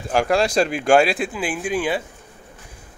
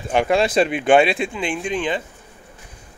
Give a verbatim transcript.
Arkadaşlar bir gayret edin de indirin ya.